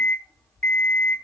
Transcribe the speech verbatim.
(no speech)